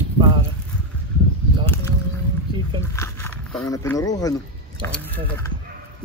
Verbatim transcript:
Para. Laki ng chicken. Tanga na pinuruhan. Saan sarap.